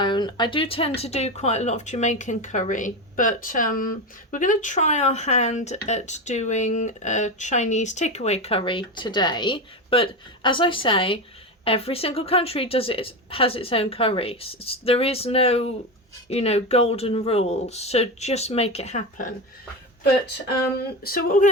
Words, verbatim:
I do tend to do quite a lot of Jamaican curry, but um, we're going to try our hand at doing a Chinese takeaway curry today. But as I say, every single country does it has its own curries. There is no, you know, golden rules, so just make it happen. But um, so what we're going